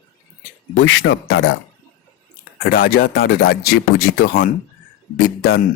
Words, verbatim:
বৈষ্ণব তাঁরা। রাজা তাঁর রাজ্যে পূজিত হন, বিদ্বান